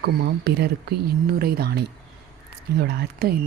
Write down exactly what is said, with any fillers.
குமாம் பிறருக்கு இன்னுரை தானே. இதோட அர்த்தம் என்ன?